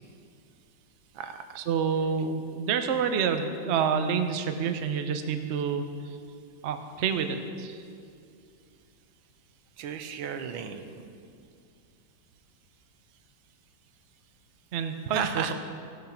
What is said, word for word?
So there's already a uh, lane distribution. You just need to uh, play with it. Choose your lane. And punch was